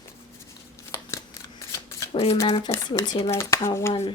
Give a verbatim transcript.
When you're manifesting into your life, power one.